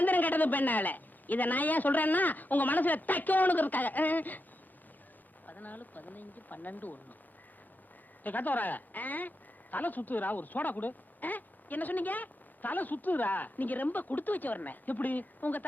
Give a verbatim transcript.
சந்திரன் கட்டது பெண்ணால. இத நான் ஏன் சொல்றேன்னா உங்க மனசுல தைக்கோனுக்கு இருக்காங்க. பதினாலு பதினஞ்சு பன்னெண்டு ஒண்ணு கத்தோர தலை சுத்துறா. ஒரு சோடா கொடு. என்ன சொன்னீங்க? தலை சுத்துறா. நீங்க ரொம்ப கொடுத்து வச்ச வரணும். எப்படி உங்க